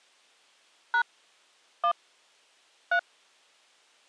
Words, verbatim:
(no speech)